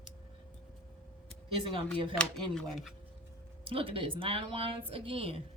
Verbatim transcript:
isn't going to be of help anyway. Look at this. Nine of Wands again.